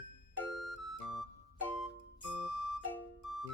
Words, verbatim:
(no speech)